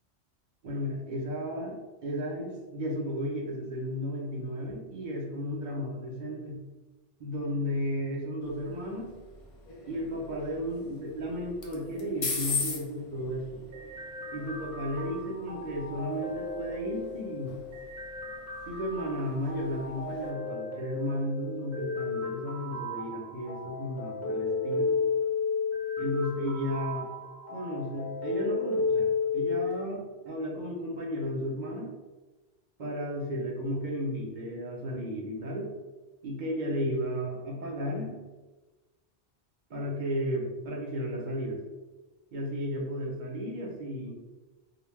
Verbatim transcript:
Bueno, mira, esa, esa es, ya es un poco viejita, esa es del noventa y nueve y es como un drama adolescente, donde son dos hermanos y el papá de, un, de la mayor no lo quiere y es un mafioso y todo eso. Y su papá le dice como que solamente puede ir si, si su hermana mayor la acompaña, el papá no quiere hermano, entonces como que le parece interesante eso de ir a fiestas ni nada por el estilo. Entonces ella conoce, ella no conoce, o sea, ella habla con un compañero de su hermana para decirle como que lo invite a salir y tal, y que ella le iba a pagar para que, para que hiciera las salidas. Y así ella poder salir y así